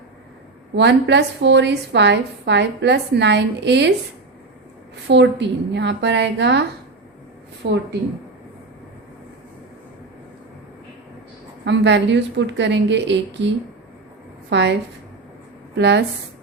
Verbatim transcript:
One plus four is five, five plus nine is fourteen, यहां पर आएगा fourteen. हम वैल्यूज पुट करेंगे ए की, फाइव प्लस